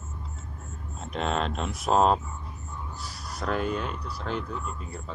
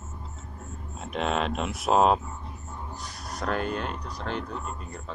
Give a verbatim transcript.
Ada daun sop, serai ya, itu serai itu di pinggir pagar.